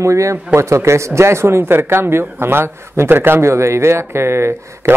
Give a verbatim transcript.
Muy bien, puesto que es, ya es un intercambio, además un intercambio de ideas que, que